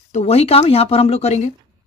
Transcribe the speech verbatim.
तो वही काम यहाँ पर हम लोग करेंगे।